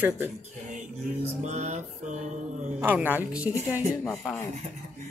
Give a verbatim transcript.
Tripping. Can't use my phone. Oh no, you, you can't use my phone.